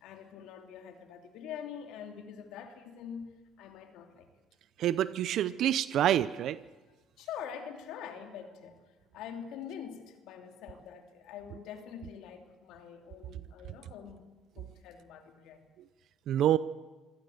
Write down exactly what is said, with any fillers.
and it will not be a Hyderabadi biryani, and because of that reason, I might not like it. Hey, but you should at least try it, right? Sure, I can try, but uh, I'm convinced by myself that I would definitely like my own, uh, you know, home cooked Hyderabadi biryani. No.